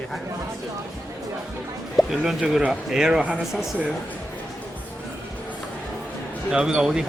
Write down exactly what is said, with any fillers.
결론적으로 에어로 하나 샀어요. 자, 우리가 어디